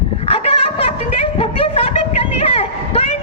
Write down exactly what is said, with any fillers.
अगर आपको अपनी देशभक्ति साबित करनी है तो